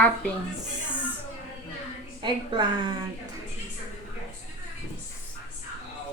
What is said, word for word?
toppings, eggplant,